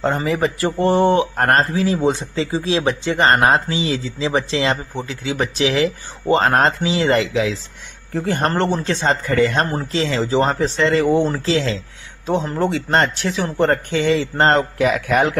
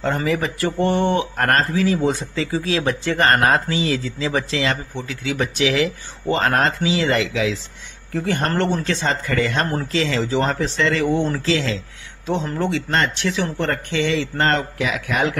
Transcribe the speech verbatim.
और हमें बच्चों को अनाथ भी नहीं बोल सकते, क्योंकि ये बच्चे का अनाथ नहीं है। जितने बच्चे यहाँ पे तैंतालीस बच्चे हैं वो अनाथ नहीं है गाइस, क्योंकि हम लोग उनके साथ खड़े हैं, हम उनके हैं। जो वहाँ पे सर है वो उनके हैं, तो हम लोग इतना अच्छे से उनको रखे हैं, इतना ख्याल